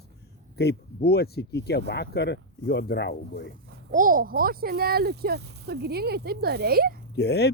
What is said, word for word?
kaip buvo atsitikę vakar jo draugui. Oho, seneli, čia tu gringai taip darei? Taip.